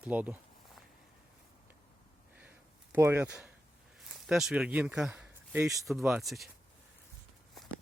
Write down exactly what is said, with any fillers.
плоду. Поряд теж Віргінка ейч сто двадцять.